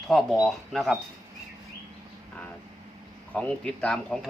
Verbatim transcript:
ท่อบอนะครับของติดตามของ